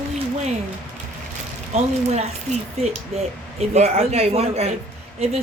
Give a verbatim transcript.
only when, only when I see fit that if it's really for the, if, if it's